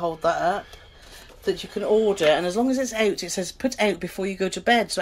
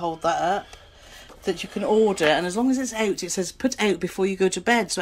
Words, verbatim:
hold that up, that you can order, and as long as it's out, it says put out before you go to bed. So